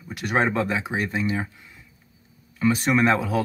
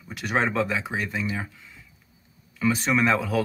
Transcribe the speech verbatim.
which is right above that gray thing there. I'm assuming that would hold